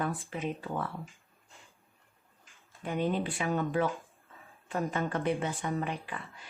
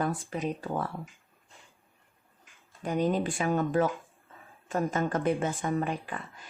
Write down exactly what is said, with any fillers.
yang spiritual. Dan ini bisa ngeblok tentang kebebasan mereka.